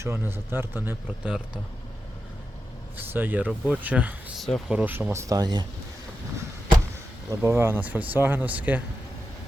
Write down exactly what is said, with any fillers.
Нічого не затерто, не протерто. Все є робоче, все в хорошому стані. Лобове у нас фольксвагеновське.